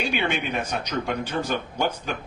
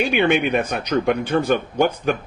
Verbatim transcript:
Maybe or maybe that's not true, but in terms of what's the